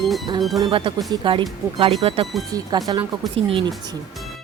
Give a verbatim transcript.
ধনেপাতা কুচি, কারি কারি পাতা কুচি, কাঁচা লঙ্কা কুচি নিয়ে নিচ্ছি।